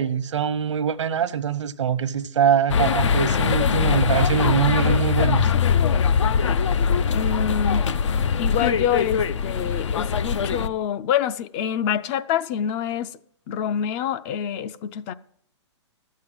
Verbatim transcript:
y son muy buenas, entonces como que sí está, como que sí tienen canciones muy, muy, muy buenas. Mm, igual yo este, escucho, bueno, sí, en bachata, si no es Romeo, eh, escucho también